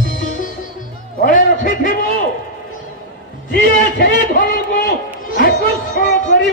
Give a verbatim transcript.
तले रखिथिबु जिए से धन को आकर्षण करी